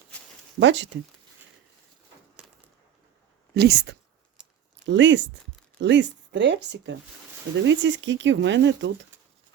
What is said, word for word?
Бачите? Ліст. Лист. Лист стрепсика. Подивіться, скільки в мене тут